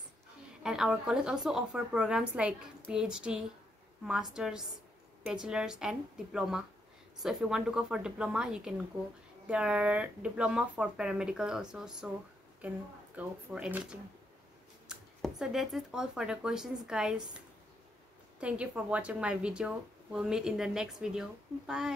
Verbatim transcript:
And our college also offer programs like PhD, Masters, Bachelors and Diploma. So if you want to go for Diploma, you can go. There are Diploma for Paramedical also, so you can go for anything. So that's it all for the questions, guys. Thank you for watching my video. We'll meet in the next video. Bye.